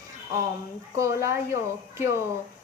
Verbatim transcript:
um, cola yo kyo